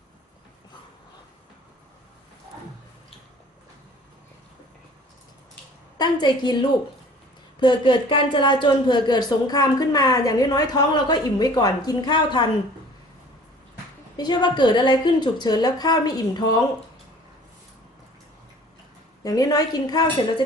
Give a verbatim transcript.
ตั้งใจกินลูกเผื่อเกิดการจลาจลเผื่อเกิดสงครามขึ้นมาอย่างน้อยๆท้องเราก็อิ่มไว้ก่อนกินข้าวทันไม่ใช่ว่าเกิดอะไรขึ้นฉุกเฉินแล้วข้าวไม่อิ่มท้องอย่างน้อยๆกินข้าวเสร็จเราจะ